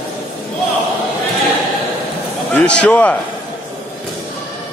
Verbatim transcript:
Еще.